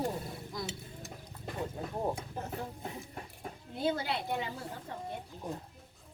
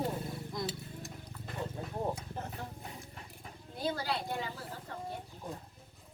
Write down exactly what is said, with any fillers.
นี่บ่ได้ตัวละหมื่นเอาสองเจ็ด